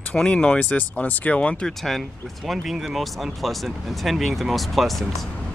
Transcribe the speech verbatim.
twenty noises on a scale one through ten, with one being the most unpleasant and ten being the most pleasant.